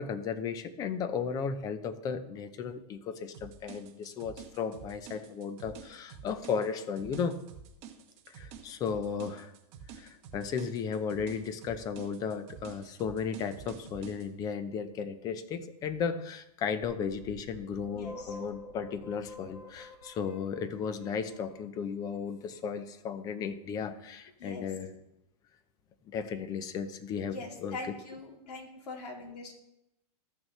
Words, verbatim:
conservation and the overall health of the natural ecosystem. And this was from my side about the uh, forest one, you know. So uh, since we have already discussed about the uh, so many types of soil in India and their characteristics and the kind of vegetation grown Yes. on particular soil, so it was nice talking to you about the soils found in India. And uh, Yes. definitely, since we have Yes. uh, Thank you. Thank you for having this